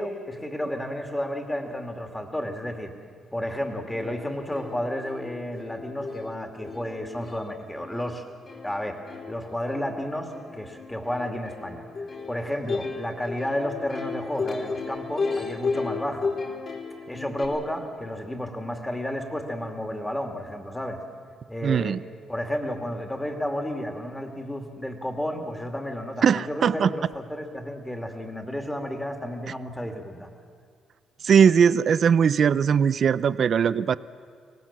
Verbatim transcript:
es que creo que también en Sudamérica entran otros factores, es decir, por ejemplo, que lo dicen muchos los jugadores de, eh, latinos que, va, que pues, son sudamericanos, los, a ver, los jugadores latinos que, que juegan aquí en España. Por ejemplo, la calidad de los terrenos de juego, o sea, de los campos, aquí es mucho más baja. Eso provoca que los equipos con más calidad les cueste más mover el balón, por ejemplo, ¿sabes? Eh, mm. Por ejemplo, cuando te toca irte a Bolivia con una altitud del copón, pues eso también lo notas. Yo creo que hay otros factores que hacen que las eliminatorias sudamericanas también tengan mucha dificultad. Sí, sí, eso, eso es muy cierto, eso es muy cierto, pero lo que pasa